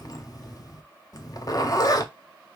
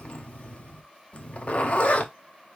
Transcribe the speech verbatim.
(no speech)